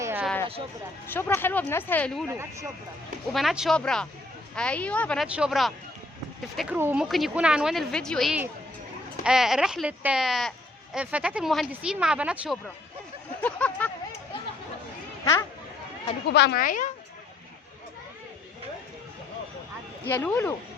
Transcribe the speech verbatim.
شبرا شبرا شبرا حلوه بناسها يا لولو. بنات شبرا وبنات شبرا. ايوه بنات شبرا. تفتكروا ممكن يكون عنوان الفيديو ايه؟ آه رحله آه فتاة المهندسين مع بنات شبرا. ها خليكم بقى معايا يا لولو.